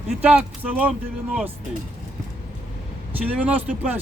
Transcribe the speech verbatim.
І так, Псалом дев'яностий. Чи дев'яносто перший.